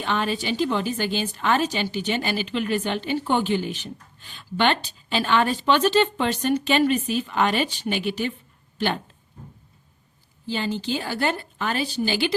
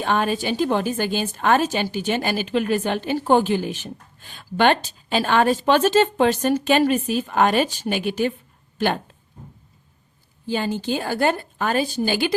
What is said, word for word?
R H antibodies against R H antigen and it will result in coagulation. But an R H positive person can receive R H negative blood. यानी कि अगर R H negative